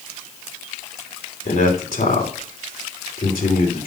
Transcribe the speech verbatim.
And at the top, continue to